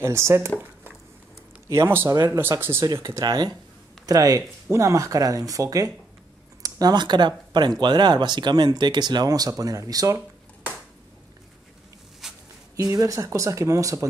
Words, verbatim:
el set y vamos a ver los accesorios que trae. Trae una máscara de enfoque, una máscara para encuadrar básicamente, que se la vamos a poner al visor, y diversas cosas que vamos a poner